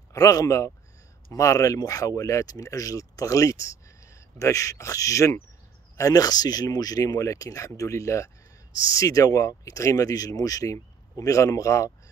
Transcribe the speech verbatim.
رغم مار المحاولات من أجل التغليط باش أخجن أنخسج المجرم، ولكن الحمد لله السي دواء يتغيم ديج المجرم ومي غنمغا